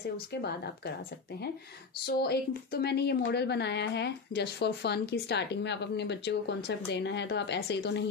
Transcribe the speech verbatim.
से उसके बाद आप करा सकते हैं। सो so, एक तो मैंने ये मॉडल बनाया है जस्ट फॉर फन कि स्टार्टिंग में आप अपने बच्चे को कॉन्सेप्ट देना है तो आप ऐसे ही तो नहीं